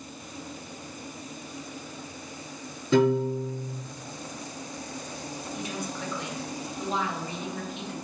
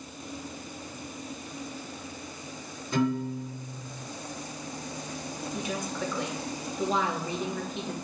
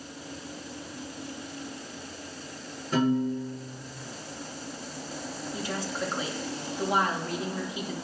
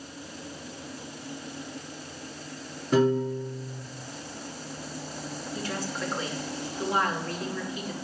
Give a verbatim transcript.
He dressed quickly, the while reading repeatedly.